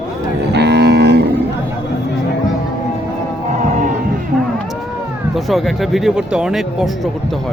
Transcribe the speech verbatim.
দর্শক, একটা ভিডিও করতে অনেক কষ্ট করতে হয়।